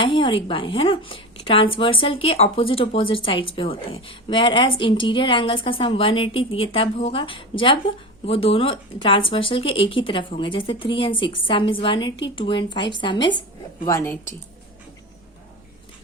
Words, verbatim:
है और एक बाएं, है ना। ट्रांसवर्सल के ऑपोजिट ऑपोजिट साइड्स पे होते हैं। वेयर एज इंटीरियर एंगल्स का सम वन एटी ये तब होगा जब वो दोनों ट्रांसवर्सल के एक ही तरफ होंगे। जैसे three and six some is one eighty, to and five some is one eighty.